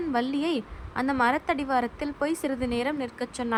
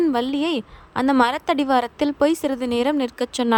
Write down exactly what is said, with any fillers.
வள்ளியை அந்த மரத்தடிவாரத்தில் போய் சிறிது நேரம் நிற்கச் சொன்னான்.